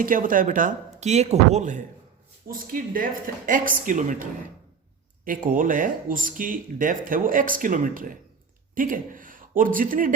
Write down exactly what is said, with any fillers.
क्या बताया बेटा कि एक होल है, उसकी डेप्थ एक्स किलोमीटर है। एक होल है, उसकी डेप्थ है वो एक्स किलोमीटर है, ठीक है। और जितनी